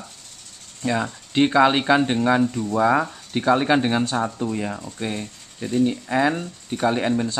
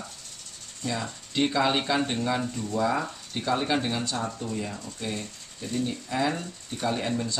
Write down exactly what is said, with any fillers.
ya, dikalikan dengan dua dikalikan dengan satu ya. Oke. Jadi ini N dikali N minus